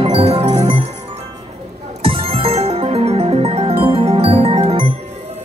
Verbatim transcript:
(no speech)